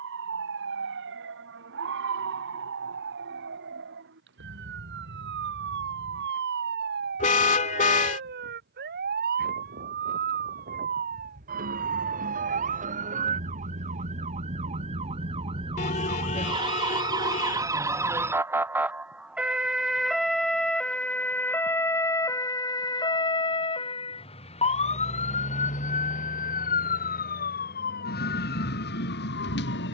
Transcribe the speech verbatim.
(no speech)